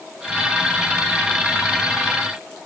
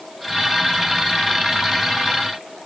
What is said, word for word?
(no speech)